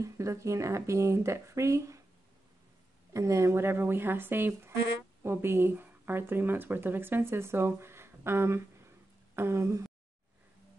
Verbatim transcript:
looking at being debt-free, and then whatever we have saved will be our three months worth of expenses. So um, um,